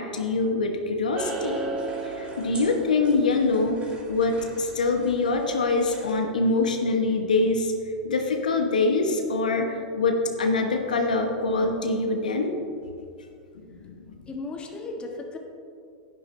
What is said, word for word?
to you with curiosity. Do you think yellow would still be your choice on emotionally days, difficult days, or would another color call to you then? Emotionally difficult